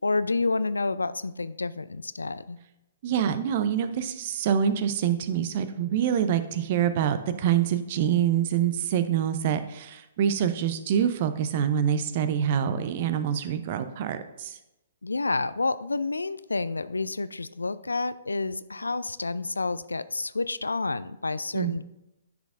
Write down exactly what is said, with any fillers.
Or do you wanna know about something different instead? Yeah, no, you know, this is so interesting to me. So I'd really like to hear about the kinds of genes and signals that researchers do focus on when they study how animals regrow parts. Yeah, well, the main thing that researchers look at is how stem cells get switched on by Mm, certain